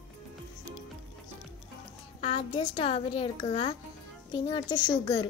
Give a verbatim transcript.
ആദ്യം സ്ട്രോബെറി എടുക്കുക, പിന്നെ കുറച്ച് ഷുഗർ,